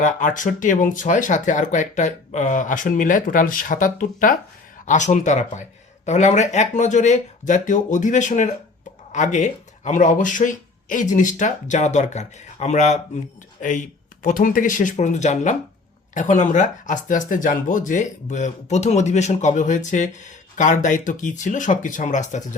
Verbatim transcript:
আটষট্টি এবং ছয়, সাথে আর কয়েকটা আসন মিলায় টোটাল সাতাত্তরটা আসন তারা পায়। তাহলে আমরা এক নজরে জাতীয় অধিবেশনের আগে আমরা অবশ্যই এই জিনিসটা জানা দরকার। আমরা এই প্রথম থেকে শেষ পর্যন্ত জানলাম, এখন আমরা আস্তে আস্তে জানবো যে প্রথম অধিবেশন কবে হয়েছে, কার দায়িত্ব কী ছিল, সব কিছু আমরা আস্তে আস্তে